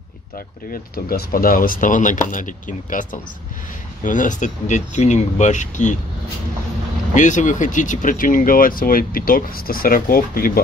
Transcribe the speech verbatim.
Итак, привет, господа, вы снова на канале King Customs. И у нас тут идет тюнинг башки. Если вы хотите протюнинговать свой пяток сто сороковку, либо